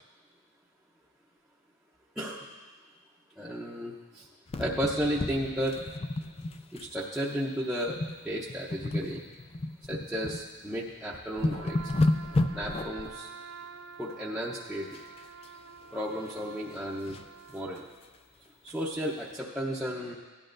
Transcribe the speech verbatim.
And I personally think that if structured into the day strategically, such as mid-afternoon breaks, nap rooms could enhance creativity, problem solving, and moral social acceptance and